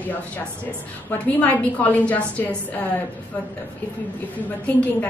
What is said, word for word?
of justice. What we might be calling justice, uh, for, if, we, if we were thinking that